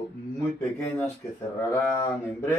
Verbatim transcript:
muy pequeñas que cerrarán en breve.